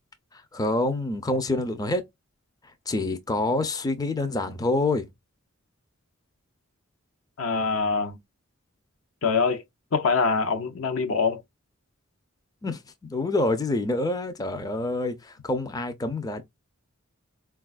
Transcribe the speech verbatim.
Không, không siêu năng lực nào hết. Chỉ có suy nghĩ đơn giản thôi. À, trời ơi, có phải là ông đang đi bộ không? Đúng rồi chứ gì nữa. Trời ơi, không ai cấm gật.